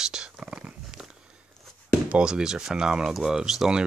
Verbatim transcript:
Um, both of these are phenomenal gloves. The only